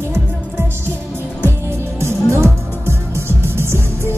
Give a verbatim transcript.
ветром прощения.